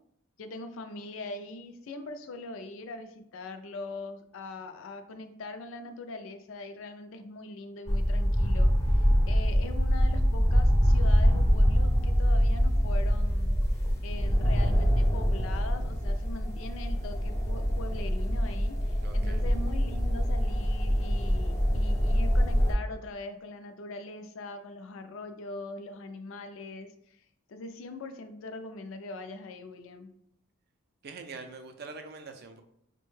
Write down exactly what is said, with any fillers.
Yo tengo familia ahí, siempre suelo ir a visitarlos, a, a conectar con la naturaleza y realmente es muy lindo y muy tranquilo. Eh, es una de las pocas ciudades o pueblos que todavía no fueron eh, realmente pobladas, o sea, se mantiene el toque pue- pueblerino ahí. Ok. Entonces es muy lindo salir y, y, y conectar otra vez con la naturaleza, con los arroyos, los animales. Entonces cien por ciento te recomiendo que vayas ahí, William. Qué genial, me gusta la recomendación.